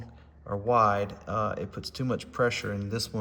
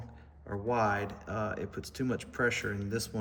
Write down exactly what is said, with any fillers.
are wide, uh, it puts too much pressure in this one.